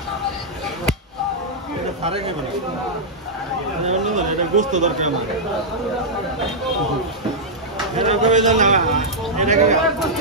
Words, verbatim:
এটা সারে খাবে না এমনি বলে এটা গোস্ত দরকার আমার এটা কবে জানা এটা